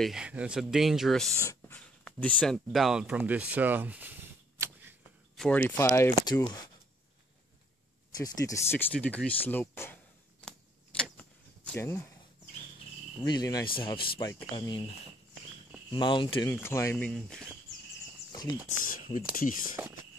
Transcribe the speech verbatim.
It's a dangerous descent down from this uh, forty-five to fifty to sixty degree slope. Again, really nice to have spike, I mean mountain climbing cleats with teeth.